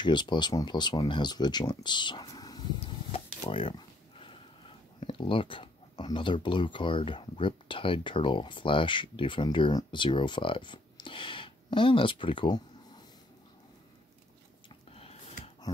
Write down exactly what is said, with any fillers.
She goes plus one, plus one, has vigilance. Boy, hey, look, another blue card. Riptide Turtle, Flash Defender zero five. And that's pretty cool.